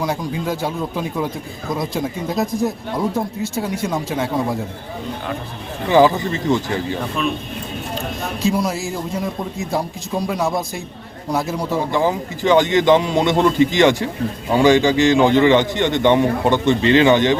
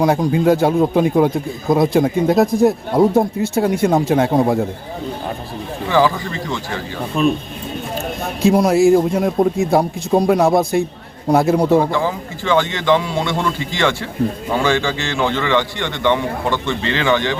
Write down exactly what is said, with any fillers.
মানে এখন ভিন রাজ্যে আলু রপ্তানি করা হচ্ছে করা হচ্ছে না, কিন্তু দেখা যাচ্ছে যে আলুর দাম তিরিশ টাকা নিচে নামছে না এখনো বাজারে, আঠাশে বিক্রি হচ্ছে আর কি। এখন কি মনে হয় এই অভিযানের পরে কি দাম কিছু কমবে না আবার সেই মানে আগের মতো দাম কিছু? আজকে দাম মনে হলো ঠিকই আছে, আমরা এটাকে নজরে রাখছি যাতে দাম হঠাৎ করে বেড়ে না যায়।